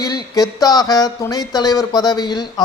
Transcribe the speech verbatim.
கெத்தாக துணைத் தலைவர் பதவியில்